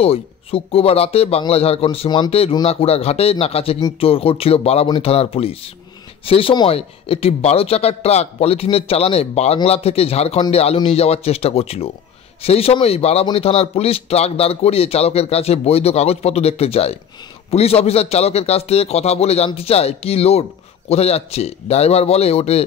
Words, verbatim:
ওই শুক্রবার রাতে বাংলা ঝাড়খণ্ড সীমান্তে রুনাকুড়া ঘাটে নাকা চেকিং করছিল বারাবণী থানার পুলিশ। সেই সময় একটি বারো চাকার ট্রাক পলিথিনের চালানে বাংলা থেকে ঝাড়খণ্ডে আলু নিয়ে যাওয়ার চেষ্টা করছিল। সেই সময়ই বারাবণী থানার পুলিশ ট্রাক দাঁড় করিয়ে চালকের কাছে বৈধ কাগজপত্র দেখতে চায়। পুলিশ অফিসার চালকের কাছ থেকে কথা বলে জানতে চায় কি লোড, কোথায় যাচ্ছে। ড্রাইভার বলে ওটে